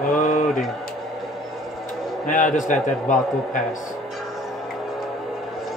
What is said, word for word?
Loading. Now I'll just let that bottle pass.